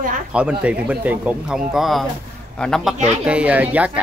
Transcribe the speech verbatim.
hỏi bên tiền thì bên tiền cũng không có nắm bắt được cái giá cả